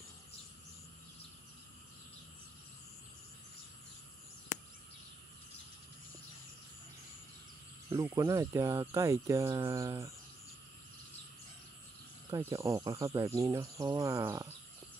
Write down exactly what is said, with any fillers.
ลูกก็น่าจะใกล้จะใกล้จะออกแล้วครับแบบนี้เนาะเพราะว่า